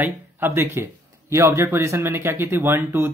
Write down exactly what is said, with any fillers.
अब देखिए ये ऑब्जेक्ट पोजीशन मैंने क्या की थी वन टू